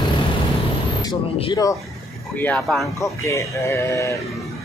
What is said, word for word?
Sono in giro qui a Bangkok e eh,